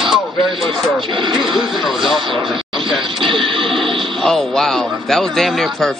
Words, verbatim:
Oh, very much so. He was losing those also, I think. Okay. Oh, wow. That was damn near perfect.